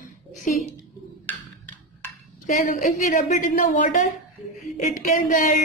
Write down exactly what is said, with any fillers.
See, then if we rub it in the water, it can get